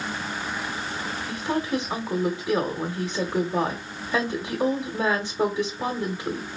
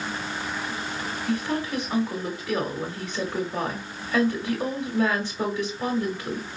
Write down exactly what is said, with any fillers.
He thought his uncle looked ill when he said good-bye, and the old man spoke despondently.